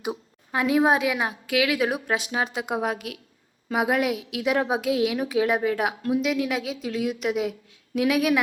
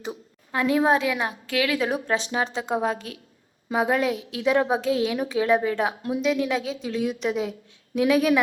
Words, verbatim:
ಅನಿವಾರ್ಯನ ಕೇಳಿದಳು ಪ್ರಶ್ನಾರ್ಥಕವಾಗಿ. ಮಗಳೇ, ಇದರ ಬಗ್ಗೆ ಏನು ಕೇಳಬೇಡ. ಮುಂದೆ ನಿನಗೆ ತಿಳಿಯುತ್ತದೆ. ನಿನಗೆ